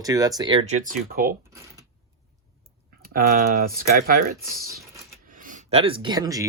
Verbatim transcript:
Two, that's the Air Jitsu Cole. Uh, Sky Pirates. That is Genji.